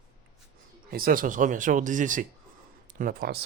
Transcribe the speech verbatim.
Et ça, ce sera bien sûr des essais. On apprend à